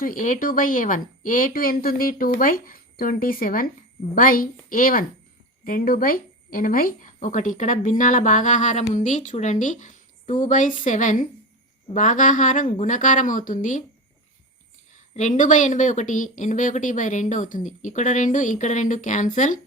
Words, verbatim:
First A two by A one, A two ఎంత ఉంది two by twenty seven by A one రెండు by ఎనభై ఒకటి. ఇక్కడ భిన్నాల భాగాహారం ఉంది చూడండి, టూ బై సెవెన్ భాగాహారం గుణకారం అవుతుంది, రెండు బై ఎనభై ఒకటి ఎనభై ఒకటి బై రెండు అవుతుంది. ఇక్కడ రెండు ఇక్కడ రెండు క్యాన్సల్,